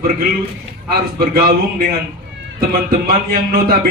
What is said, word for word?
bergelut, harus bergabung dengan teman-teman yang notabene